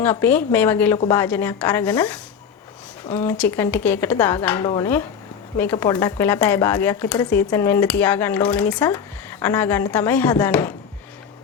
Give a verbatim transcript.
අපි මේ වගේ ලොකු භාජනයක් අරගෙන චිකන් ටික එකට දාගන්න ඕනේ. මේක පොඩ්ඩක් වෙලා පැය භාගයක් විතර සීසන් වෙන්න තියාගන්න ඕන නිසා අනා ගන්න තමයි හදන්නේ.